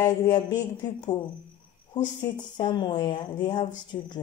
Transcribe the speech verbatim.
Like there are big people who sit somewhere, they have children.